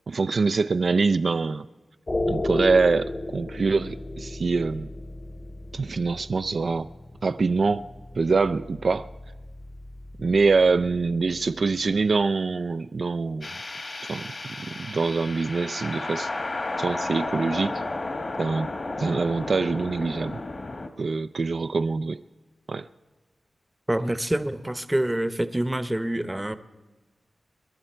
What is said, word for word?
En fonction de cette analyse, ben, on pourrait conclure si euh, ton financement sera rapidement faisable ou pas. Mais euh, de se positionner dans, dans, enfin, dans un business de façon assez écologique, c'est un, c'est un avantage non négligeable que, que je recommande, oui. Ouais. Bon, merci alors, parce que effectivement, j'ai eu à